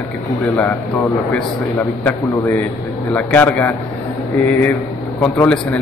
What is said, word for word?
que cubre la, todo lo que es el habitáculo de, de, de la carga, eh, controles en el